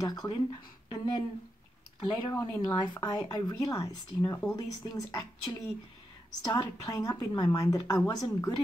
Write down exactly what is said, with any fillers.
duckling. And then later on in life, I, I realized, you know, all these things actually started playing up in my mind, that I wasn't good